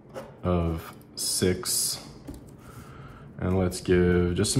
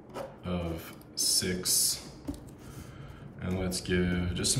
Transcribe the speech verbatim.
of six. And let's give just